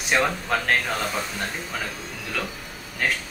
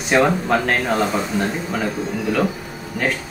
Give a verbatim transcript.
Seven one nine అలా పడుతుందండి మనకు ఇందులో. నెక్స్ట్